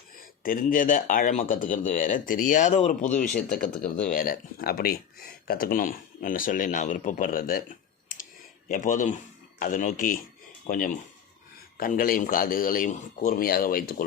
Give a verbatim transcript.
தெரிஞ்சதை ஆழமாக கற்றுக்கிறது வேறு, தெரியாத ஒரு புது விஷயத்தை கற்றுக்கிறது வேறு. அப்படி கற்றுக்கணும் என்று சொல்லி நான் விருப்பப்படுறத எப்போதும் அதை நோக்கி கொஞ்சம் கண்களையும் காதுகளையும் கூர்மையாக வைத்துக்கொள்.